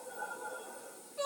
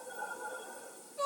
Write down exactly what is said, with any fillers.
(no speech)